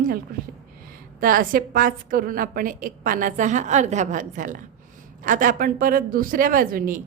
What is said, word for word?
मंगलकृष्ण. तर असे पाच करून आपण एक पानाचा हा अर्धा भाग झाला. आता आपण परत दुसऱ्या बाजूनी